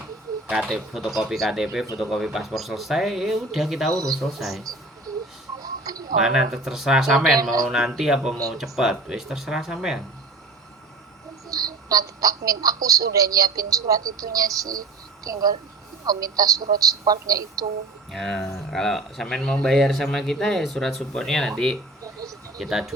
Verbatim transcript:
K T P, fotokopi K T P, fotokopi paspor selesai, ya udah kita urus selesai. Mana terserah sampean mau nanti apa mau cepat, wis terserah sampean. Nanti takmin aku sudah nyiapin surat itunya sih, tinggal mau minta surat supportnya itu. Ya kalau sampean mau bayar sama kita ya surat supportnya nanti kita